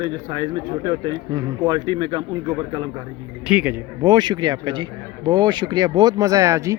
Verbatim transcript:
जो साइज में छोटे होते हैं, क्वालिटी में कम, उनके ऊपर कलमकारी की। ठीक है जी, बहुत शुक्रिया आपका जी, बहुत शुक्रिया, बहुत मज़ा आया जी।